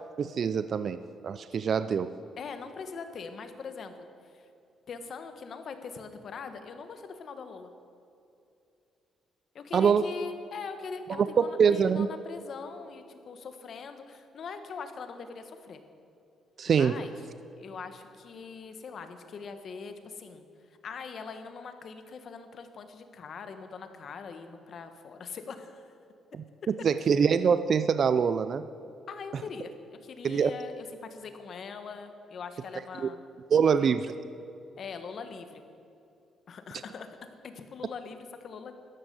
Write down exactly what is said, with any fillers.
Precisa também. Acho que já deu. É, não precisa ter, mas, por exemplo, pensando que não vai ter segunda temporada, eu não gostei do final da Lola. Eu queria Lola... que... É, eu queria... Ela ficou presa, né? na prisão e, tipo, sofrendo. Não é que eu acho que ela não deveria sofrer. Sim. Mas eu acho que, sei lá, a gente queria ver, tipo assim... Ai, ela indo numa clínica e fazendo um transplante de cara, e mudando a cara, e indo pra fora, sei lá. Você queria a inocência da Lola, né? Ah, eu queria. Eu queria, queria... eu simpatizei com ela. Eu acho que ela é uma... Lola livre. É, Lola livre. É tipo Lula livre, só que Lola